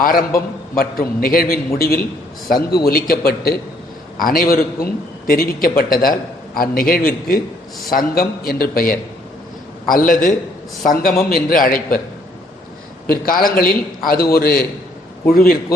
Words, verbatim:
ஆரம்பம் மற்றும் நிகழ்வின் முடிவில் சங்கு ஒலிக்கப்பட்டு அனைவருக்கும் தெரிவிக்கப்பட்டதால் அந்நிகழ்விற்கு சங்கம் என்று பெயர் அல்லது சங்கமம் என்று அழைப்பர். பிற்காலங்களில் அது ஒரு குழுவிற்கோ